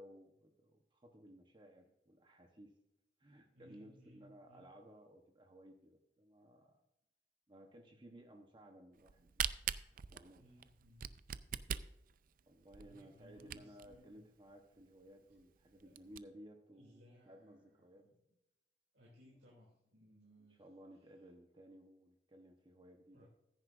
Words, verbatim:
وتخاطب المشاعر والاحاسيس. كان نفسي ان انا العبها وتبقى هوايتي، بس ما ما كانش في بيئه مساعده ان الواحد يعملها. والله انا سعيد ان انا اتكلمت معاك في الهوايات والحاجات الجميله ديت وسعدنا الذكريات. اكيد طبعا. ان شاء الله نتقابل تاني ونتكلم في هوايات جديده.